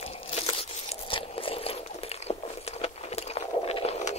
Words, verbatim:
(no speech)